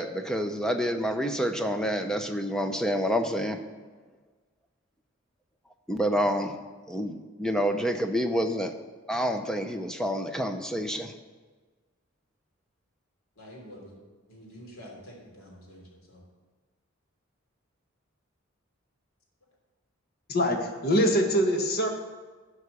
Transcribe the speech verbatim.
because I did my research on that. That's the reason why I'm saying what I'm saying. But um, you know, Jacob, he wasn't. I don't think he was following the conversation. Nah, he wasn't. He was, he was trying to take the conversation. So it's like, listen to this, sir.